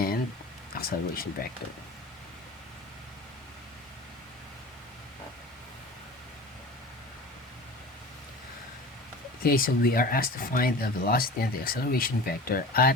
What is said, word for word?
and acceleration vector. Okay, so we are asked to find the velocity and the acceleration vector at